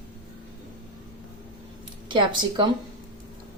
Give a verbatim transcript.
capsicum,